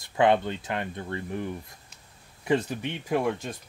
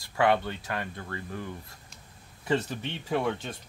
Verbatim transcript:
It's probably time to remove, because the B pillar just